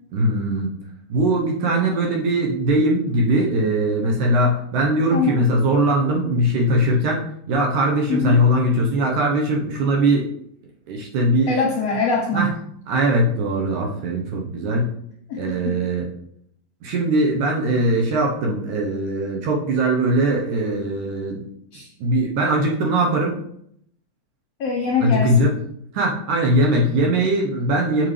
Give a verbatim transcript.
Hmm, Bu bir tane böyle bir deyim gibi. Ee, mesela ben diyorum ki, mesela zorlandım bir şey taşırken. Ya Hı kardeşim, sen hı. yoldan geçiyorsun. Ya kardeşim, şuna bir işte bir El atımı, el Heh, atmak. evet, doğru, aferin, çok güzel. Ee, Şimdi ben e, şey yaptım. E, çok güzel böyle e, bir, ben acıktım, ne yaparım? Ee, yemek Acıkınca. yersin. Ha, aynen, yemek. Yemeği ben yem